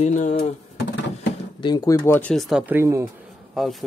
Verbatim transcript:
Din, din cuibul acesta primul, altfel